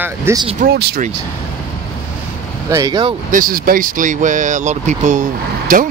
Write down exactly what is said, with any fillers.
Uh, this is Broad Street. There you go. This is basically where a lot of people don't